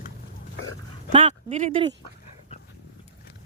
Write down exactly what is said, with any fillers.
Nak, diri diri.